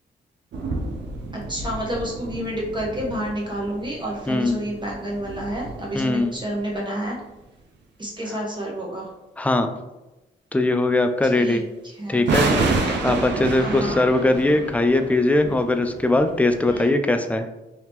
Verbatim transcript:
अच्छा, मतलब उसको घी में डिप करके बाहर निकालूंगी और फिर हम्म। जो ये बैंगन वाला है, अभी जो हम्म। मिक्सचर हमने बनाया है, इसके साथ सर्व होगा। हाँ, तो ये हो गया आपका रेडी। ठीक है। ठीक है, आप अच्छे से इसको हाँ। सर्व करिए, खाइए पीजिए और फिर उसके बाद टेस्ट बताइए कैसा है।